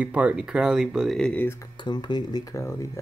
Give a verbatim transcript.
Partly crowded, but it is completely crowded.